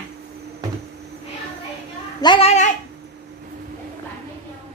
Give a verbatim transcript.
Lấy lấy lấy.